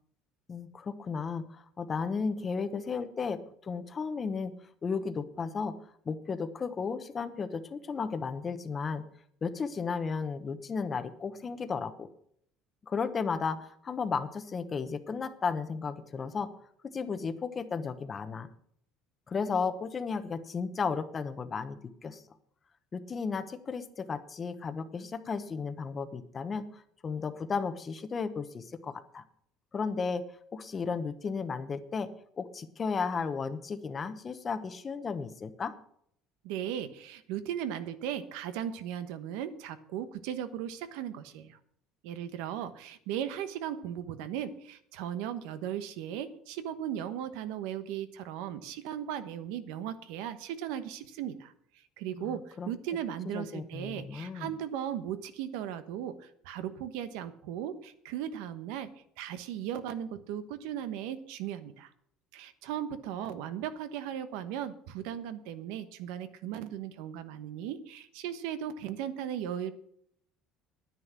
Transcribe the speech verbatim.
음, 그렇구나. 어, 나는 계획을 세울 때 보통 처음에는 의욕이 높아서 목표도 크고 시간표도 촘촘하게 만들지만 며칠 지나면 놓치는 날이 꼭 생기더라고. 그럴 때마다 한번 망쳤으니까 이제 끝났다는 생각이 들어서 흐지부지 포기했던 적이 많아. 그래서 꾸준히 하기가 진짜 어렵다는 걸 많이 느꼈어. 루틴이나 체크리스트 같이 가볍게 시작할 수 있는 방법이 있다면 좀 더 부담 없이 시도해 볼 수 있을 것 같아. 그런데 혹시 이런 루틴을 만들 때 꼭 지켜야 할 원칙이나 실수하기 쉬운 점이 있을까? 네, 루틴을 만들 때 가장 중요한 점은 작고 구체적으로 시작하는 것이에요. 예를 들어, 매일 한 시간 공부보다는 저녁 여덟 시에 십오 분 영어 단어 외우기처럼 시간과 내용이 명확해야 실천하기 쉽습니다. 아, 그리고 그렇게 루틴을 만들었을 구체적이어야 때 되는구나. 한두 번 못 지키더라도 바로 포기하지 않고 그 다음날 다시 이어가는 것도 꾸준함에 중요합니다. 처음부터 완벽하게 하려고 하면 부담감 때문에 중간에 그만두는 경우가 많으니 실수해도 괜찮다는 여유